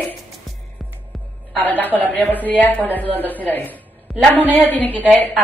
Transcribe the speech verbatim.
Arrancas con la primera posibilidad, después la segunda, tercera vez. La moneda tiene que caer